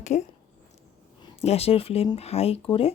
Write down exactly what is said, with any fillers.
গ্যাসের flame high করে